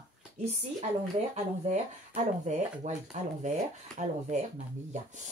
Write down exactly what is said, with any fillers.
Ici, à l'envers, à l'envers, à l'envers, oui, à l'envers, à l'envers, mamia.